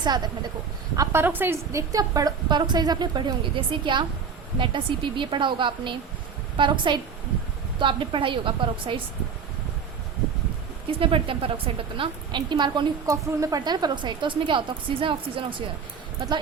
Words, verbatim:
साधक में देखो आप पैरोक्साइड्स देखते हो, पैरोक्साइड्स आपने पढ़े होंगे, जैसे क्या मेटा सी पी बी ए पढ़ा होगा आपने, पैरोक्साइड तो आपने पढ़ाई होगा। पैरोक्साइड्स किस में पढ़ते हैं पैरोक्साइड, तो ना एंटी मार्कोनी कॉफ रूल में पढ़ता है ना पैरोक्साइड। तो उसमें क्या होता है ऑक्सीजन ऑक्सीजन ऑक्सीजन, मतलब